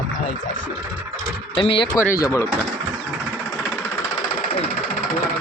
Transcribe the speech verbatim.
ખાઈ જશે. તમે એક વાર રહી જાઓ બળકા.